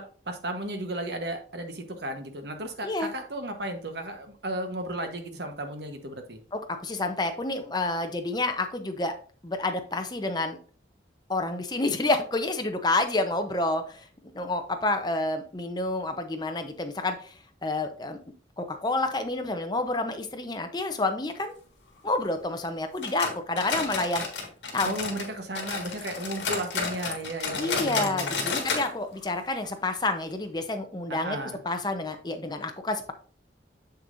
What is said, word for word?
pas tamunya juga lagi ada ada di situ kan gitu. Nah terus kak Iya. Kakak tuh ngapain tuh? Kakak, eee, ngobrol aja gitu sama tamunya gitu berarti? Oh aku sih santai, aku nih, eee, jadinya aku juga beradaptasi dengan orang di sini, jadi akunya sih duduk aja ngobrol, ngo apa, eee, minum apa gimana gitu. Misalkan, eee, mmm, Coca-Cola kayak minum sambil ngobrol sama istrinya, nanti yang suaminya kan ngobrol tuh sama suami aku di dapur, kadang-kadang malah yang tamu Oh mereka ke sana, maksudnya kayak ngumpul akhirnya, iya iya iya iya. iya gitu, jadi tapi aku bicarakan yang sepasang ya, jadi biasanya ngundangnya tuh Heeh. sepasang dengan ya dengan aku kan sepa